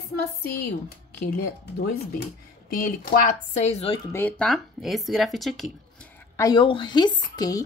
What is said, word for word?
macio, que ele é dois B. Tem ele quatro, seis, oito B, tá? Esse grafite aqui. Aí, eu risquei